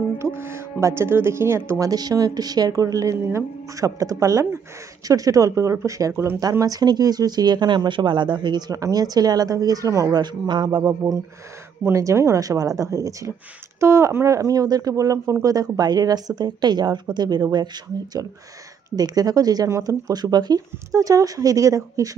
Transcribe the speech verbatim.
কিন্তু বাচ্চাদেরও দেখিনি, আর তোমাদের সঙ্গে একটু শেয়ার করে নিলাম। সবটা তো পারলাম না, ছোটো ছোটো অল্প অল্প শেয়ার করলাম। তার মাঝখানে কী হয়েছিল, চিড়িয়াখানায় আমরা সব আলাদা হয়ে গেছিলাম। আমি আর ছেলে আলাদা হয়ে গেছিলাম, ওরা মা বাবা বোন বোনের জামাই ওরা সব আলাদা হয়ে গেছিলো। তো আমরা আমি ওদেরকে বললাম ফোন করে, দেখো বাইরের রাস্তা তো একটাই, যাওয়ার পথে বেরোবো একসঙ্গে, চলো দেখতে থাকো যে যার মতন পশু পাখি। তো চলো এইদিকে দেখো কি